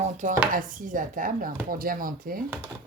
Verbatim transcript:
Antoine assise à table pour diamanter.